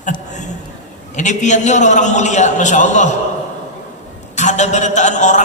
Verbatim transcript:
Ini piannya orang-orang mulia, Masya Allah. Kada berataan orang